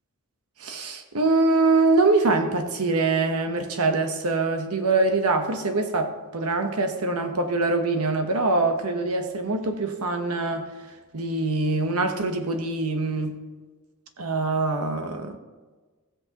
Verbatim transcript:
Mm, non mi fa impazzire Mercedes, eh, ti dico la verità. Forse questa potrà anche essere una un po' più la opinion, però credo di essere molto più fan di un altro tipo di, mm, eh,